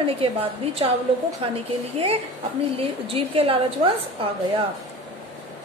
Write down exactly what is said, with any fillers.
करने के बाद भी चावलों को खाने के लिए अपनी जीभ के लालचवश आ गया।